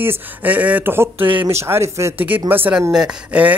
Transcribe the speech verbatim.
تحط مش عارف تجيب مثلا